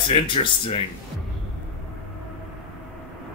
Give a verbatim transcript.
It's interesting.